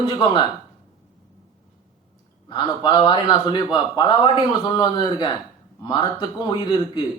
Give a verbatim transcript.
புரிஞ்சுக்கோங்க. நானும் பல வாரி நான் சொல்லி பல வாட்டி உங்களுக்கு சொல்ல வந்து இருக்கேன், மரத்துக்கும் உயிர் இருக்கு,